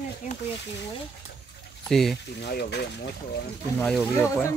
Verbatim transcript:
En el tiempo ya que llueve. Sí. Si no ha llovido mucho. ¿eh? Si no ha llovido, pues.